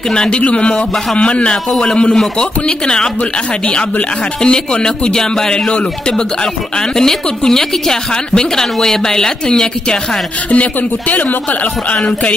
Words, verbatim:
naan déglu ma ma wax ba xam mën naa ko wala mënuma ko ku nekk na Abdul Ahad yi Abdul Ahad nekkoon na ku jàmbaare loolu te bëgg alquran nekkoon ku ñàkki caaxaan bañ ko daan wooyee baylaat ñàkki caaxaan nekkoon ku teel a mokkal alquranul karim